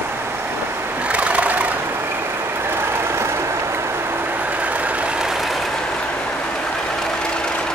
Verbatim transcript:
(no speech)